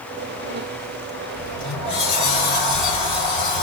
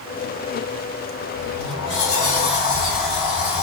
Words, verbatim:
(no speech)